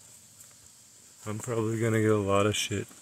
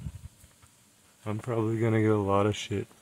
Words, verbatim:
I'm probably gonna get a lot of shit.